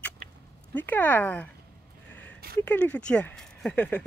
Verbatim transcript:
Nika. Nika, lievertje.